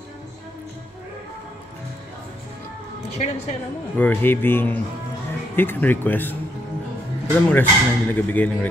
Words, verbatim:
We're having, you can request. Wala mong restaurant na nagabigay ng request.